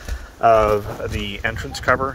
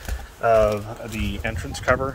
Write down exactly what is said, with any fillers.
of the entrance cover.